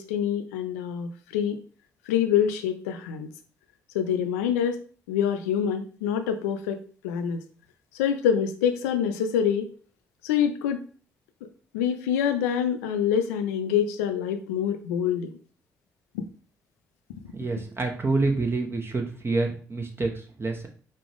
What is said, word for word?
destiny and uh, free free will shake the hands. So they remind us we are human, not a perfect planners. So if the mistakes are necessary, so it could we fear them uh, less and engage the life more boldly. Yes, I truly believe we should fear mistakes less